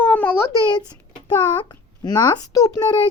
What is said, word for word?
О, молодець. Так, наступне речення.